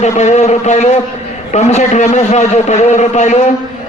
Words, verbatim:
పదివేల రూపాయలు, పంపిశెట్టి రమేష్ రాజు పదివేల రూపాయలు,